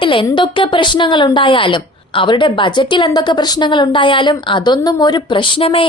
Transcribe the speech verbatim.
എന്തൊക്കെ പ്രശ്നങ്ങൾ ഉണ്ടായാലും അവരുടെ ബജറ്റിൽ എന്തൊക്കെ പ്രശ്നങ്ങൾ ഉണ്ടായാലും അതൊന്നും ഒരു പ്രശ്നമേ